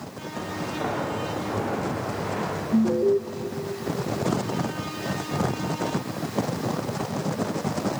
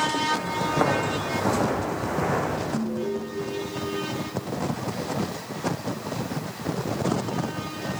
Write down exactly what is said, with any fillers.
(no speech)